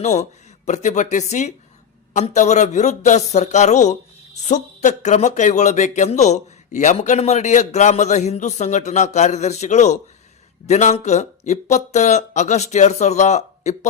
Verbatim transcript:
ಪ್ರತಿಭಟಿಸಿ ಅಂತವರ ವಿರುದ್ಧ ಸರ್ಕಾರವು ಸೂಕ್ತ ಕ್ರಮ ಕೈಗೊಳ್ಳಬೇಕೆಂದು ಯಮಕನಮರಡಿಯ ಗ್ರಾಮದ ಹಿಂದೂ ಸಂಘಟನಾ ಕಾರ್ಯದರ್ಶಿಗಳು ದಿನಾಂಕ ಇಪ್ಪತ್ತು ಆಗಸ್ಟ್ ಎರಡು ಸಾವಿರದ ಇಪ್ಪತ್ತು